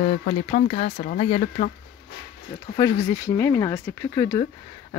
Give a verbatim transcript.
Euh, pour les plantes grasses, alors là il y a le plein. Trois fois je vous ai filmé, mais il n'en restait plus que deux.